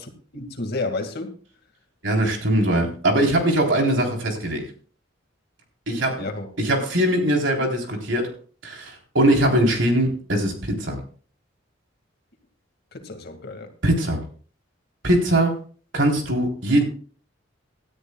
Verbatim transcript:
zu, zu sehr, weißt du? Ja, das stimmt so. Ja. Aber ich habe mich auf eine Sache festgelegt. Ich habe Ja. ich hab viel mit mir selber diskutiert und ich habe entschieden, es ist Pizza. Pizza ist auch geil, ja. Pizza. Pizza kannst du jeden